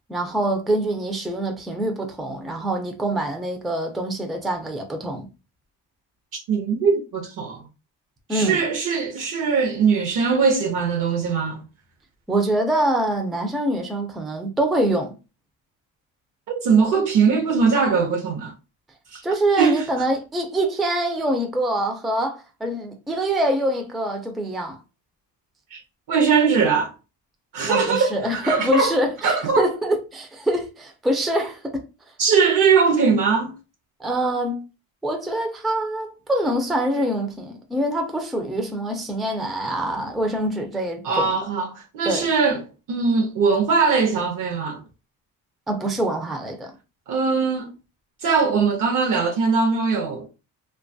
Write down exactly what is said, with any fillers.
然后根据你使用的频率不同，然后你购买的那个东西的价格也不同。频率不同，嗯，是是是女生会喜欢的东西吗？我觉得男生女生可能都会用。那怎么会频率不同，价格不同呢？就是你可能一一天用一个和呃一个月用一个就不一样。卫生纸啊，那不是，不是，不是。是日用品吗？嗯，我觉得它不能算日用品，因为它不属于什么洗面奶啊、卫生纸这一种哦，的。好，那对，是嗯文化类消费吗？呃，不是文化类的。嗯，在我们刚刚聊天当中有